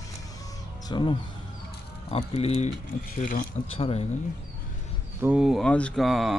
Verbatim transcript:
चलो आपके लिए अच्छे अच्छा रहेगा ये। तो आज का